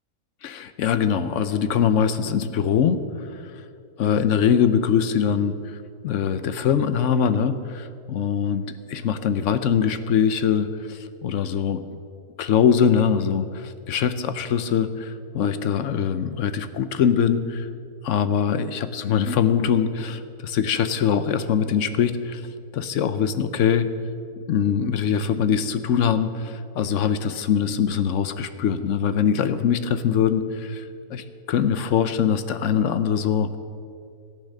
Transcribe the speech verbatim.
Ja, genau. Also, die kommen dann meistens ins Büro. Äh, in der Regel begrüßt sie dann, äh, der Firmeninhaber, ne? Und ich mache dann die weiteren Gespräche oder so close, ne, also Geschäftsabschlüsse, weil ich da, ähm, relativ gut drin bin. Aber ich habe so meine Vermutung, dass der Geschäftsführer auch erst mal mit denen spricht, dass sie auch wissen, okay, hm, mit welcher Firma die es zu tun haben. Also, habe ich das zumindest so 'n bisschen rausgespürt, ne? Weil wenn die gleich auf mich treffen würden ich könnte mir vorstellen, dass der ein oder andere so